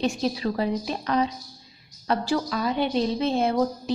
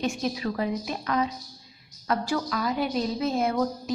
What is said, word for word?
इसके थ्रू कर देते आर। अब जो आर है रेलवे है वो टी